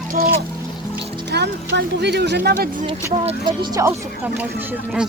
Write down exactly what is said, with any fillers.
to tam pan powiedział, że nawet chyba dwadzieścia osób tam może się zmieścić.